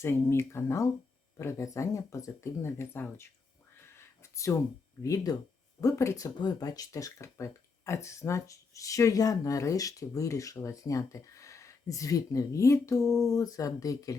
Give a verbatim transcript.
Це мій канал про в'язання позитивна в'язалочка. В цьому відео ви перед собою бачите шкарпетки. А це значить, що я нарешті вирішила зняти звітне відео за декілька